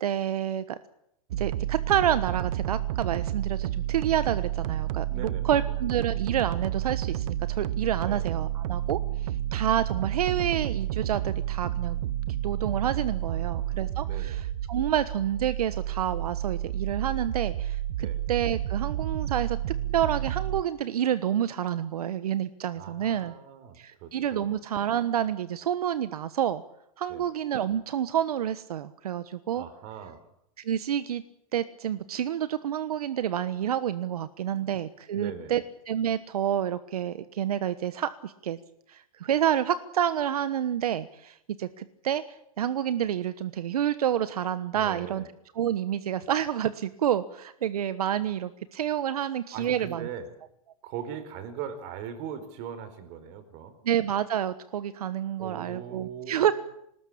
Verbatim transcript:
네. 그러니까 이제 이제 카타르라는 나라가 제가 아까 말씀드렸듯이 좀 특이하다 그랬잖아요. 그러니까 네네네. 로컬 분들은 일을 안 해도 살 수 있으니까 절 일을 안 네. 하세요. 안 하고 다 정말 해외 이주자들이 다 그냥 이렇게 노동을 하시는 거예요. 그래서 네네. 정말 전 세계에서 다 와서 이제 일을 하는데 네. 그때 그 항공사에서 특별하게 한국인들이 일을 너무 잘하는 거예요, 얘네 입장에서는. 아 일을 너무 그렇죠. 잘한다는 게 이제 소문이 나서 네. 한국인을 엄청 선호를 했어요. 그래 가지고 아하. 그 시기 때쯤 뭐 지금도 쪼끔 한국인들이 많이 일하고 있는 것 같긴 한데 네네. 그때쯤에 더 이렇게 걔네가 이제 사 이렇게 그 회사를 확장을 하는데 이제 그때 "한국인들이 일을 좀 되게 효율적으로 잘한다." 이런 되게 네. 좋은 이미지가 쌓여 가지고 되게 많이 이렇게 채용을 하는 아니 기회를 근데 만들었어요. 거기 가는 걸 알고 지원하신 거네요 그럼? 네 맞아요. 저 거기 가는 걸 알고 지원 오.